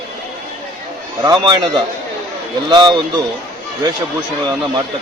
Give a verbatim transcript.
ರಾಮಾಯಣದ ಎಲ್ಲ ಒಂದು ವೇಷಭೂಷಣಗಳನ್ನು ಮಾಡ್ತಕ್ಕಂಥ